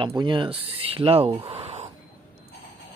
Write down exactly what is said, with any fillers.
Lampunya silau.